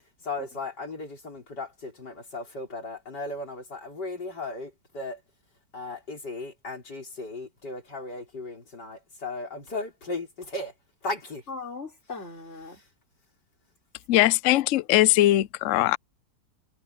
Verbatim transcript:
So I was like, I'm going to do something productive to make myself feel better. And earlier on, I was like, I really hope that uh, Izzy and Juicy do a karaoke room tonight. So I'm so pleased it's here. Thank you. Oh, stop. Yes, thank you, Izzy, girl.